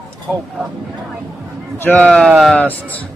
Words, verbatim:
Hope. Just